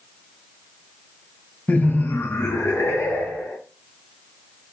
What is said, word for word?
(no speech)